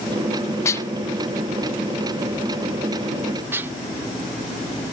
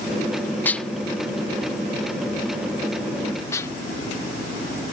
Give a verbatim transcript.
(no speech)